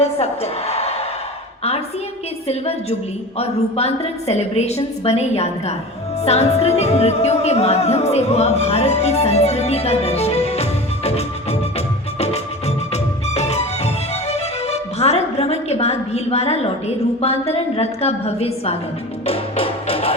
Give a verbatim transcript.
Subject. RCM के silver jubilee और रूपांतरण सेलिब्रेशंस बने यादगार। सांस्कृतिक नृत्यों के माध्यम से हुआ भारत की संस्कृति का दर्शन। भारत भ्रमण के बाद भीलवाड़ा लौटे रूपांतरण रथ का भव्य स्वागत।